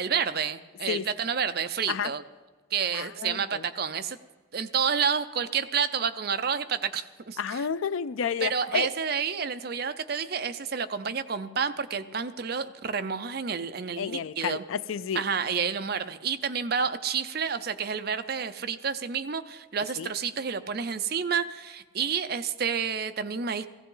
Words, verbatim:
El verde, sí, el plátano verde frito, ajá, que ah, se llama patacón. Ese, en todos lados, cualquier plato va con arroz y patacón. Ah, ya, ya. Pero ese de ahí, el encebollado que te dije, ese se lo acompaña con pan, porque el pan tú lo remojas en el, en el en líquido. El así sí. Ajá, y ahí lo muerdes. Y también va chifle, o sea, que es el verde frito así mismo, lo haces sí. trocitos y lo pones encima. Y este también maíz